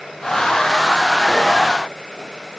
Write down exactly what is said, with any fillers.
(no speech)